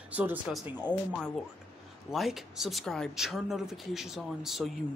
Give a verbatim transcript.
So disgusting. Oh my lord. Like, subscribe, turn notifications on so you